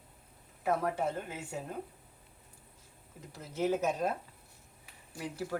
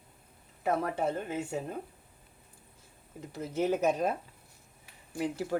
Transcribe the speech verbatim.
టమాటాలు వేసాను. ఇప్పుడు జీలకర్ర, మెంతి పొడి